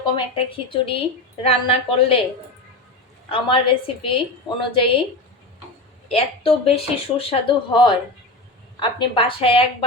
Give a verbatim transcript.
এরকম একটা খিচুড়ি রান্না করলে আমার রেসিপি অনুযায়ী এত বেশি সুস্বাদু হয়, আপনি বাসায় একবার